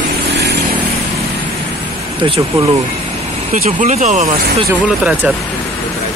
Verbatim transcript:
tujuh puluh tujuh puluh itu apa mas? tujuh puluh derajat.